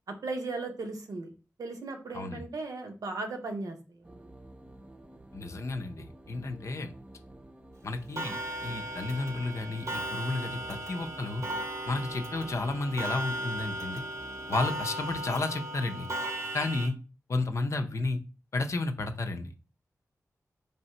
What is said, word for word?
Apply జేయాలో తెలుస్తుంది. అవునండి. తెలిసినప్పుడేంటంటే బాగా పనిజేస్తాయవి. నిజంగానండి. ఏంటంటే మనకి ఈ తల్లిదండ్రులు గాని, ఈ గురువులు గాని ప్రతి ఒక్కళ్ళు మనకు చెప్పేవి చాలామంది ఎలా ఉంటుందంటే అండి, వాళ్ళు కష్టపడి చాలా చెప్తారండి. కానీ కొంతమంది అవి విని పెడచెవిన పెడతారండి.